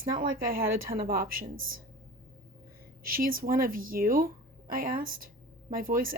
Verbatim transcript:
It's not like I had a ton of options. She's one of you? I asked, my voice